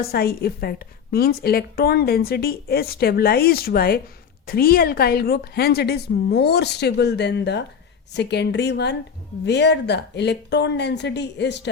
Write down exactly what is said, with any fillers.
psi effect, means electron density is stabilized by three alkyl group, hence it is more stable than the secondary one, where the electron density is